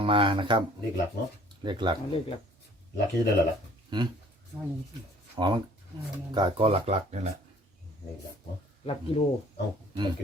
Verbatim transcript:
มานะครับเลขหลักเนาะเลขหลักเลขหลักหลักที่ได้แล้วล่ะหืมอ๋อมันก็ก็หลักๆนี่แหละเลขหลักเนาะหลักกิโลเอ้า